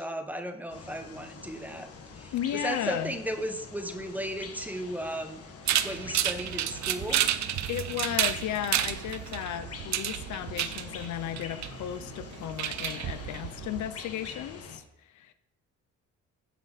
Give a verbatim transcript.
job. I don't know if I would want to do that. Yeah. Was that something that was, was related to um, what you studied in school? It was, yeah. I did uh, police foundations, and then I did a post-diploma in advanced investigations.